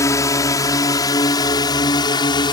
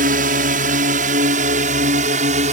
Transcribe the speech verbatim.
(no speech)